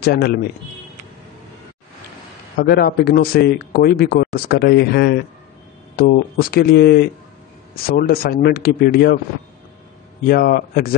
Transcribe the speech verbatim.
Channel में। अगर आप इग्नो से कोई भी कोर्स कर रहे हैं तो उसके लिए सोल्ड असाइनमेंट की पीडीएफ या एग्जाम